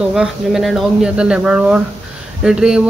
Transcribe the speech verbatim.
होगा जो मैंने डॉग लिया था, लैब्राडोर रिट्रीवर।